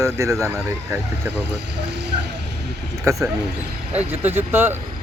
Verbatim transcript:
दिलं जाणार आहे काय त्याच्याबाबत कसं नियोजन? जिथं जिथं